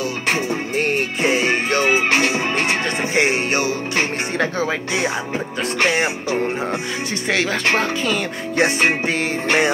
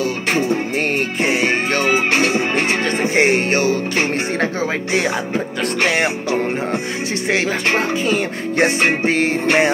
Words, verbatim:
to me, K O to me, she just a K O to me. See that girl right there? I put the stamp on her. She say, that's Rakim. Yes, indeed, ma'am.